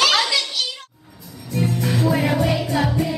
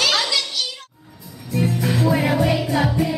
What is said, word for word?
When I wake up in